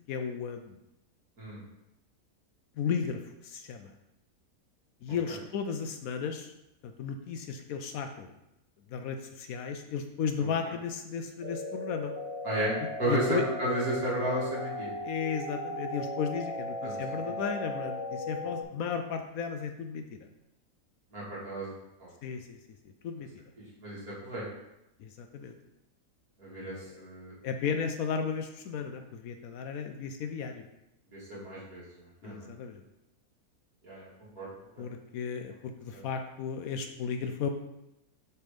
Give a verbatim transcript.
que é o um, hum. polígrafo que se chama. E okay. eles todas as semanas, portanto, notícias que eles sacam das redes sociais, eles depois debatem nesse, nesse, nesse programa. Ah, é? Para ver se é verdade ou se é mentira. Exatamente. E eles depois dizem que a notícia ah, é verdadeira, a notícia é falsa. A maior parte delas é tudo mentira. A maior parte delas é falsa. Sim, sim, sim, sim. Tudo mentira. Mas isso é correto. Exatamente. A ver esse... É pena é só dar uma vez por semana, não é? Porque devia, dar, era, devia ser diário. Devia ser mais vezes. Não? Exatamente. Já, concordo. Porque, porque de facto este polígrafo